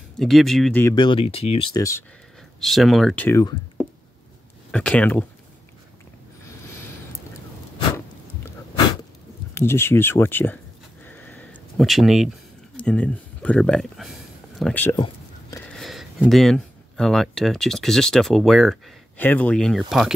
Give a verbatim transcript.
It gives you the ability to use this similar to a candle. You just use what you what you need and then put her back like so. And then I like to, just because this stuff will wear heavily in your pocket.